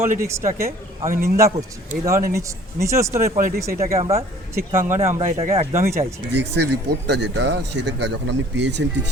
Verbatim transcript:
পলিটিক্সটাকে আমি নিন্দা করছি। এই ধরনের নিচু স্তরের পলিটিক্স, এটাকে আমরা শিক্ষাঙ্গনে আমরা এটাকে একদমই চাইছি। রিপোর্টটা যেটা সেটা যখন আপনি পেয়েছেন ঠিক